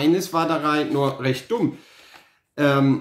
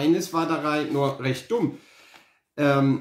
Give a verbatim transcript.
Eines war dabei nur recht dumm. Ähm,